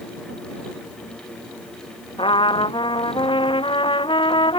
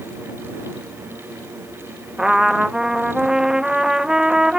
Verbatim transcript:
(no speech)